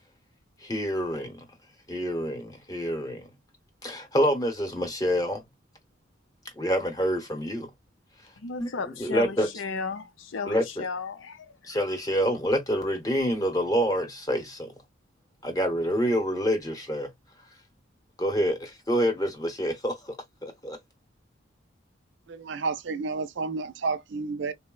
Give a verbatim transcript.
Hearing, hearing, hearing. Hello, Missus Michelle. We haven't heard from you. What's up, Shelly the, Shell? Shelly Shell. Shelly Shell. Let the redeemed of the Lord say so. I got real religious there. Go ahead. Go ahead, Miss Michelle. In my house right now, that's why I'm not talking, but